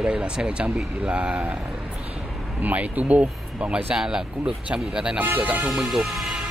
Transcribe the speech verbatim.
Đây là xe được trang bị là máy turbo và ngoài ra là cũng được trang bị là tay nắm cửa dạng thông minh rồi.